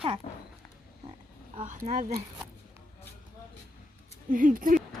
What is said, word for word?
Ha. Ah nerede?